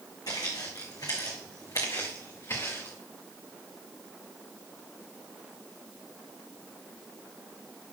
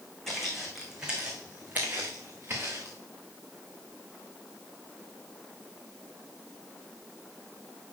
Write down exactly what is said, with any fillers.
(no speech)